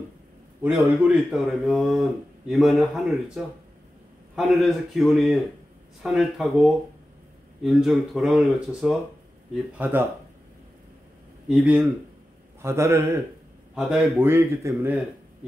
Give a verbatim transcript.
우리 얼굴이 있다 그러면 이마는 하늘이죠. 하늘에서 기운이 산을 타고 인중 도랑을 거쳐서 이 바다, 입인 바다를 바다에 모이기 때문에